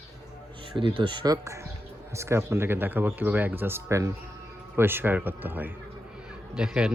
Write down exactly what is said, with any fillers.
শুধু দর্শক, আজকে আপনাদেরকে দেখাবো কীভাবে এক্সস্ট ফ্যান পরিষ্কার করতে হয়। দেখেন